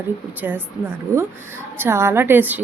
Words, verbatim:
ఇప్పుడు చేస్తున్నారు. చాలా టేస్టీ